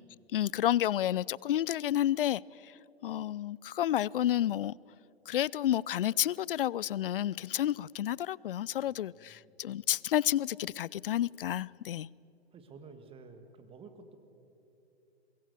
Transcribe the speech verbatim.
음 그런 경우에는 쪼끔 힘들긴 한데 어 그것 말고는 뭐 그래도 뭐 가는 친구들하고서는 괜찮은 것 같긴 하더라고요. 서로들 좀 친한 친구들끼리 가기도 하니까. 네. 사실 저는 이제 그 먹을 것도